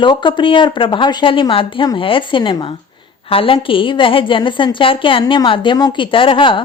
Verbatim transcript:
लोकप्रिय और प्रभावशाली माध्यम है सिनेमा। हालांकि वह जनसंचार के अन्य माध्यमों की तरह